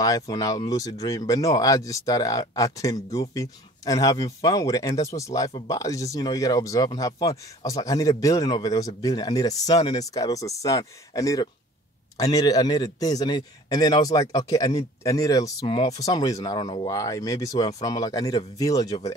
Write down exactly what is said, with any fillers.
life when I'm lucid dreaming. But no, I just started acting goofy and having fun with it. And that's what life about. It's just, you know, you got to observe and have fun. I was like, I need a building over there. There was a building. I need a sun in the sky. There was a sun. I need a, I needed, I needed this. I need, and then I was like, okay, I need, I need a small, for some reason, I don't know why. Maybe it's where I'm from. I'm like, I need a village over there.